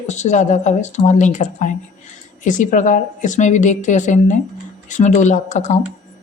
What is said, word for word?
उससे ज़्यादा का वे इस्तेमाल नहीं कर पाएंगे। इसी प्रकार इसमें भी देखते हैं सेन ने इसमें दो लाख का काम